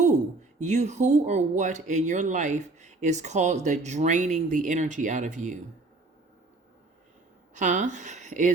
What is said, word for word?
Who, you, who or what in your life is called the draining the energy out of you? Huh? Is